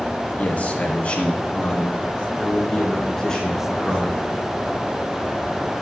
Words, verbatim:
Yes, Editor-in-Chief. Um, there will be a repetition of the code.